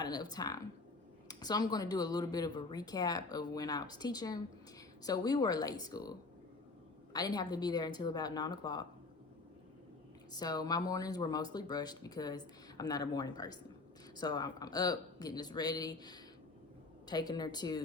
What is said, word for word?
enough time. So I'm going to do a little bit of a recap of when I was teaching. So we were late school. I didn't have to be there until about nine o'clock. So my mornings were mostly brushed because I'm not a morning person. So I'm, I'm up, getting this ready, taking her to